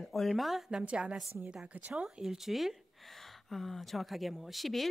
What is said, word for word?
얼마 남지 않았습니다. 그쵸? 일주일, 어, 정확하게 뭐 십 일